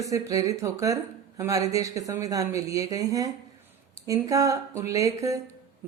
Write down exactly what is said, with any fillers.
से प्रेरित होकर हमारे देश के संविधान में लिए गए हैं। इनका उल्लेख